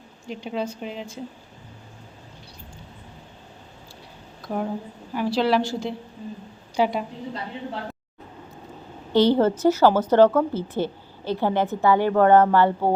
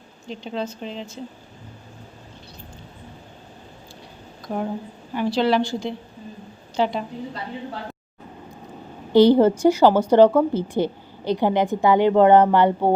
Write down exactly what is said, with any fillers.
দেড়টা ক্রস করে গেছে। করো, আমি চললাম শুতে, টাটা। এই হচ্ছে সমস্ত রকম পিঠে। এখানে আছে তালের বড়া, মালপোয়া।